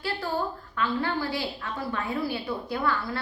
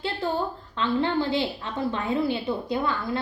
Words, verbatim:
शक्यतो अंगणामध्ये आपण बाहेरून येतो तेव्हा अंगणा